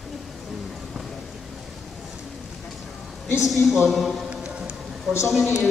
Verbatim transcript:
These people, for so many years,